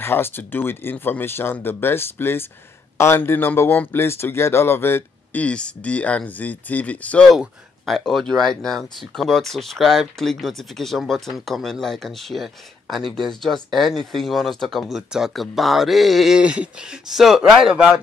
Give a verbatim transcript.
has to do with information. The best place and the number one place to get all of it is D and Z T V. So I urge you right now to come out, subscribe, click notification button, comment, like, and share. And if there's just anything you want us to talk about, we'll talk about it. So right about